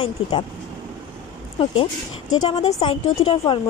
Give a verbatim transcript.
sin theta. ওকে, যেটা আমাদের sin two থিটার ফর্মুলা